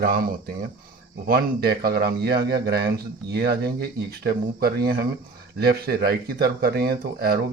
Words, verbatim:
ग्राम होते हैं। One decagram ये आ गया, ग्राम्स ये आ जाएंगे। एक स्टेप मूव कर रही हैं हम लेफ़्ट से राइट की तरफ कर रहे हैं तो एरो